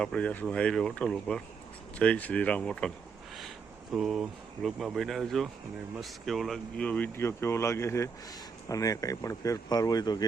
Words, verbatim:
આપણે જઈશું highway hotel ઉપર, જય શ્રી રામ હોટલ. તો બ્લોગમાં બન્યા રહેજો અને મસ્ત કેવો લાગ્યો વિડીયો, કેવો લાગે છે અને કંઈ પણ ફેરફાર હોય તો